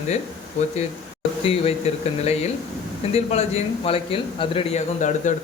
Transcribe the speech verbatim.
வந்து ஒத்தி ஒத்தி வைத்திருக்கும் நிலையில் செந்தில் பாலாஜியின் வழக்கில் அதிரடியாக இந்த அடுத்தடுத்த